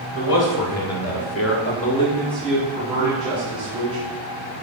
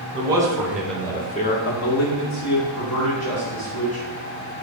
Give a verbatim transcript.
There was for him in that affair a malignancy of perverted justice which,